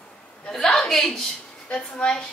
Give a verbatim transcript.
That's luggage! That's my